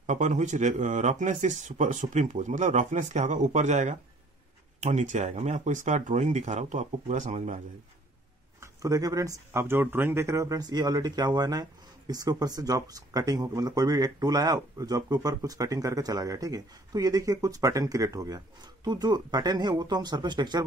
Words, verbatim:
Upon which roughness is supreme pose, मतलब roughness क्या होगा, ऊपर जाएगा और नीचे आएगा। मैं आपको इसका ड्राइंग दिखा रहा हूँ तो आपको पूरा समझ में आ जाएगा। तो देखिए फ्रेंड्स, आप जो ड्राइंग देख रहे हो फ्रेंड्स, ये ऑलरेडी क्या हुआ है ना, इसके ऊपर से जॉब कटिंग हो, मतलब कोई भी एक टूल आया जॉब के ऊपर कुछ कटिंग करके चला गया, ठीक है। तो ये देखिए कुछ पैटर्न क्रिएट हो गया। तो जो पैटर्न है वो तो हम सरफेस टेक्सचर